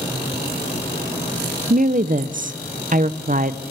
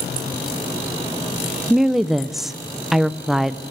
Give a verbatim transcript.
"Merely this," I replied,